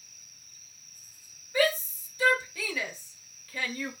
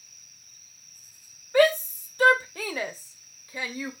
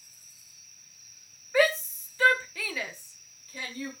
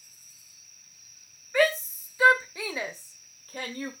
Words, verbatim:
Mister Penis, can you